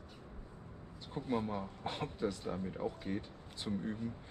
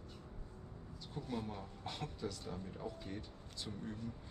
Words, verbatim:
Jetzt gucken wir mal, ob das damit auch geht zum Üben.